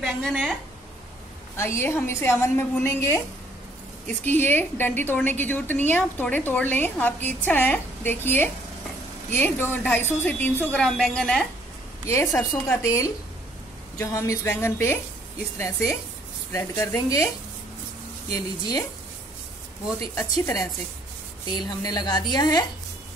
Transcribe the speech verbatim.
बैंगन है, आइए हम इसे अवन में भूनेंगे। इसकी ये डंडी तोड़ने की जरूरत नहीं है, आप थोड़े तोड़ लें, आपकी इच्छा है। देखिए ये जो ढाई सौ से तीन सौ ग्राम बैंगन है, ये सरसों का तेल जो हम इस बैंगन पे इस तरह से स्प्रेड कर देंगे। ये लीजिए, बहुत ही अच्छी तरह से तेल हमने लगा दिया है।